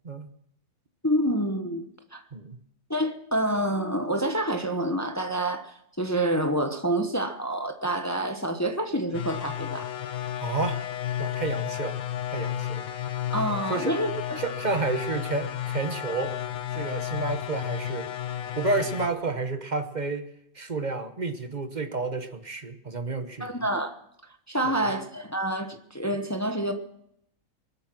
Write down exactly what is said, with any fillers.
嗯嗯，嗯那嗯，我在上海生活的嘛，大概就是我从小大概小学开始就是喝咖啡的。啊，哇，太洋气了，太洋气了。说哦，那是个上上海是全全球这个星巴克还是我不知道是星巴克还是咖啡数量密集度最高的城市，好像没有之一。真的，上海嗯前呃这这前段时间。